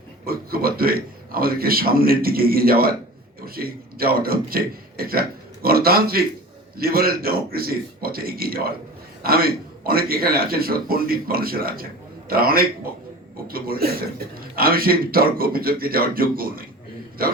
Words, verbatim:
ঐক্যবদ্ধ হয়ে আমাদেরকে সামনের দিকে এগিয়ে যাওয়ার, এবং সেই যাওয়াটা হচ্ছে একটা গণতান্ত্রিক লিবারেল ডেমোক্রেসির পথে এগিয়ে যাওয়ার। আমি অনেক এখানে আছেন, সব পণ্ডিত মানুষেরা আছেন, তারা অনেক বক্তব্য করে গেছেন। আমি সেই তর্ক বিতর্কে যাওয়ার যোগ্য নই।